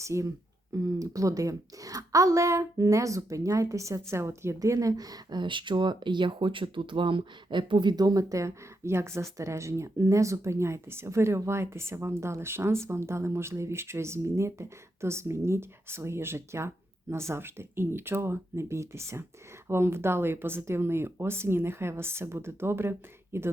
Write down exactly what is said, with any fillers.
ці плоди. Але не зупиняйтеся, це от єдине, що я хочу тут вам повідомити як застереження. Не зупиняйтеся, виривайтеся, вам дали шанс, вам дали можливість щось змінити, то змініть своє життя назавжди. І нічого не бійтеся. Вам вдалої позитивної осені, нехай у вас все буде добре. І до